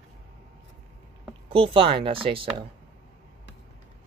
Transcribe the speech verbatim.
Cool find, I say so.